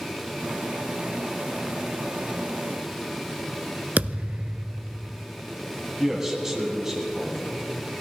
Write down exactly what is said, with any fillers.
Yes, said Missus Parker.